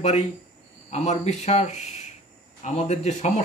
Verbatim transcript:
আমার বিশ্বাস আমাদের যে সমস্যা